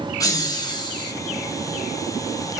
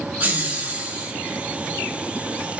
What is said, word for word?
(no speech)